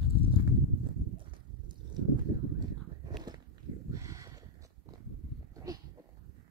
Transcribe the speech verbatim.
(no speech)